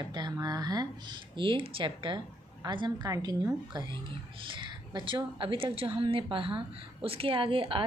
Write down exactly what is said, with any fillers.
Chapter हमारा है ये चैप्टर आज हम कंटिन्यू करेंगे। बच्चों अभी तक जो हमने पढ़ा उसके आगे आज